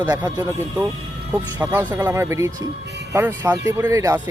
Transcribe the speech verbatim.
দেখার জন্য কিন্তু খুব সকাল সকাল আমরা বেরিয়েছি, কারণ শান্তিপুরের এই রাস